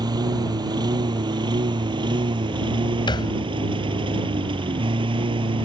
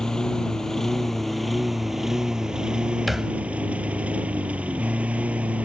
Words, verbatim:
(no speech)